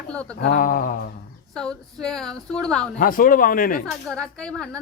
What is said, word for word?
होतं घरामध्ये. हा सूड भावने हा सूड भावने नाही घरात काही भांडण